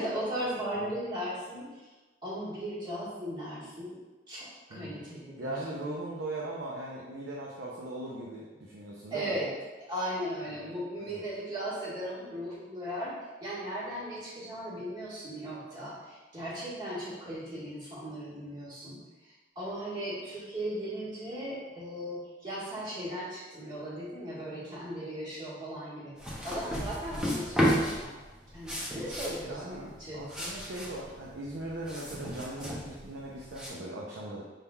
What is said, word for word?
O tarz barları gidersin ama bir caz dinlersin. Çok Hmm. kalitelidir. Yani ruhun doyar ama yani miden aç kalsa da olur gibi düşünüyorsun değil mi? Evet, aynen öyle. Bu Evet. mide iflas eder ama ruhun doyar. Yani nereden ne çıkacağını bilmiyorsun New York'ta. Gerçekten çok kaliteli insanları dinliyorsun. Ama hani Türkiye'ye gelince e, ya sen şeyden çıktım yola dedin ya böyle kendileri yaşıyor falan gibi. Adam zaten bunu söylüyor. Kendisi de söylüyor Yani sanatçı. aslında şey var. Yani İzmir'de de mesela canlı müzik dinlemek isterse böyle akşamları.